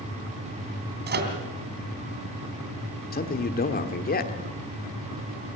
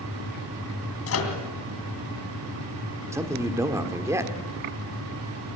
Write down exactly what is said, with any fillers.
Something you don't often get.